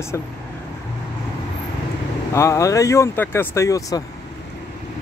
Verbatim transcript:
А район так остается